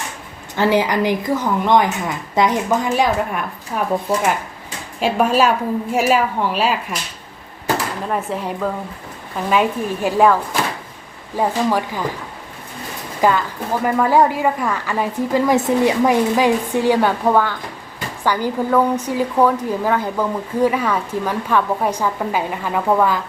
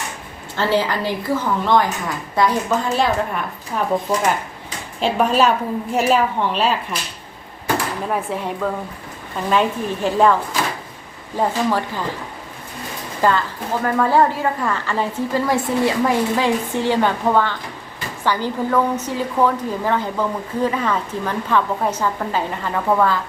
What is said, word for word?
อันนี้อันนี้คือห้องน้อยค่ะแต่เฮ็ดบ่ทันแล้วนะคะภาพบ่โฟกัสเฮ็ดบ่ทันแล้วเพิ่งเฮ็ดแล้วห้องแรกค่ะแม่น้อยสิให้เบิ่งข้างในที่เฮ็ดแล้วแล้วทั้งหมดค่ะกะบ่แม่นมาแล้วดีแล้วค่ะอันนั้นที่เป็นไม้สี่เหลี่ยมไม่ไม่สี่เหลี่ยมน่ะเพราะว่าสามีเพิ่นลงซิลิโคนที่แม่น้อยให้เบิ่งมื้อคืนนะคะที่มันภาพบ่ค่อยชัดปานใดนะคะเนาะเพราะว่า